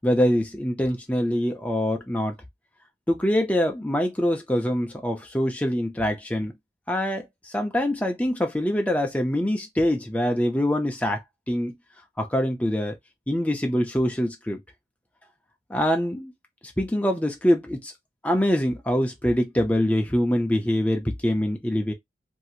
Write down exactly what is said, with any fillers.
whether it's intentionally or not, to create a microcosms of social interaction. I sometimes I think of elevator as a mini stage where everyone is acting according to the invisible social script. And speaking of the script, it's amazing how predictable your human behavior became in elevator.